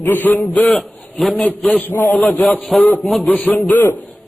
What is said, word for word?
Düşündü, yemek geç mi olacak, soğuk mu düşündü.